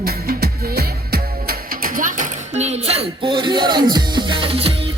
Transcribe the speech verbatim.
चल पोरी